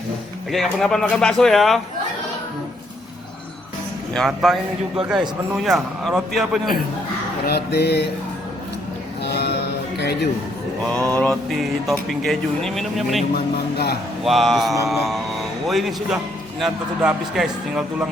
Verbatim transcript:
Lagyan ka pa makan bakso ya. Nyata ini juga guys menunya. Roti apa nih? Roti uh, keju. Oh, roti topping keju. Ini minumnya apa nih? Minuman mangga. Wow. Oh, ini sudah nyata sudah habis guys. Tinggal tulang.